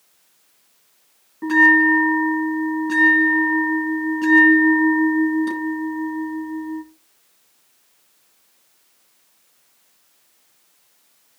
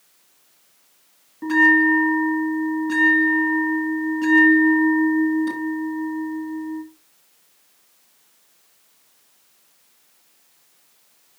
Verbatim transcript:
(no speech)